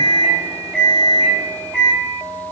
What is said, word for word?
(no speech)